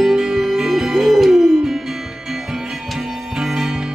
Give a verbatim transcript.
(no speech)